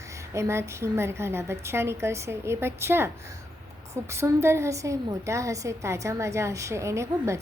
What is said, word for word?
એમાંથી મરઘાના બચ્ચા નીકળશે. એ બચ્ચા ખૂબ સુંદર હશે, મોટા હશે, તાજા માજા હશે. એને હું